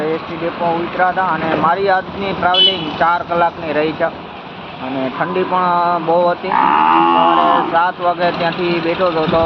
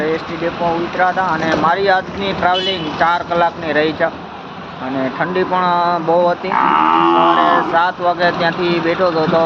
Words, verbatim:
ST depot ઉતર્યા હતા અને મારી આજની ટ્રાવેલિંગ ચાર કલાકની રહી છે અને ઠંડી પણ બહુ હતી. સવારે સાત વાગે ત્યાંથી બેઠો હતો તો